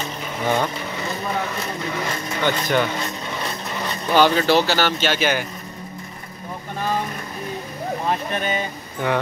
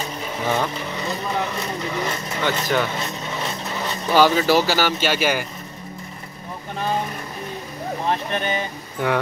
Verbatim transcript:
हाँ अच्छा, तो आपके डॉग का नाम क्या क्या है? डॉग का नाम मास्टर है। हाँ।